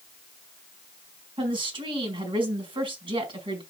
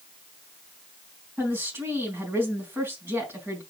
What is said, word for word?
From the stream had risen the first jet of her